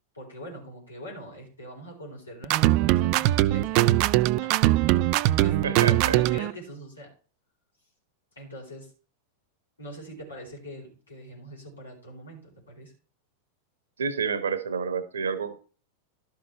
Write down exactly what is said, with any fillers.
Porque bueno, como que bueno, este, vamos a conocernos. No quiero que eso suceda. Entonces, no sé si te parece que, que dejemos eso para otro momento, ¿te parece? Sí, sí, me parece, la verdad, estoy algo